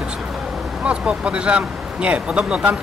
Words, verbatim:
No podejrzewam, nie, podobno tamten